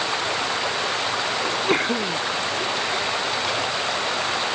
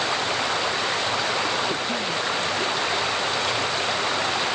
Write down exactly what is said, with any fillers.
(no speech)